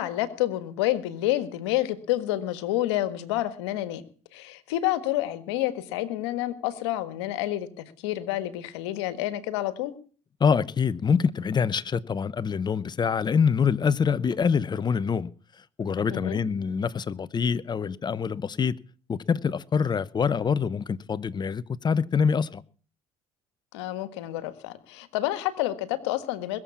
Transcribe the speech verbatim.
على اللابتوب والموبايل بالليل دماغي بتفضل مشغولة ومش بعرف إن أنا أنام. في بقى طرق علمية تساعدني إن أنا أنام أسرع وإن أنا أقلل التفكير بقى اللي بيخليني قلقانة كده على طول؟ آه أكيد، ممكن تبعدي عن الشاشات طبعًا قبل النوم بساعة، لإن النور الأزرق بيقلل هرمون النوم، وجربي مهم. تمارين النفس البطيء أو التأمل البسيط، وكتابة الأفكار في ورقة برضه ممكن تفضي دماغك وتساعدك تنامي أسرع. آه، ممكن أجرب فعلا. طب أنا حتى لو كتبت أصلا دماغي